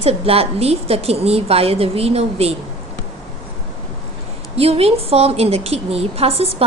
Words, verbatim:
blood leave the kidney via the renal vein. Urine formed in the kidney passes by